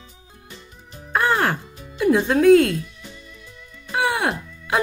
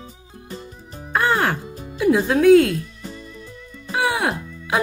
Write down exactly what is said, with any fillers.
Ah, another me. Ah,